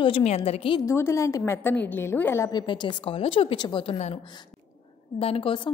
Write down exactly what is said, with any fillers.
రోజు మీ అందరికీ దూది లాంటి మెత్తని ఇడ్లీలు ఎలా ప్రిపేర్ చేసుకోవాలో చూపించబోతున్నాను. దానికోసం